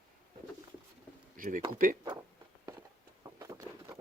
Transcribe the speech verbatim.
Je vais couper.